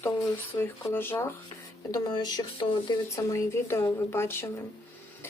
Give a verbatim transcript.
використовую в своїх колажах. Я думаю, що хто дивиться мої відео, ви бачили